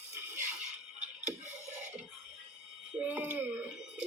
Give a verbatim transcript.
แม่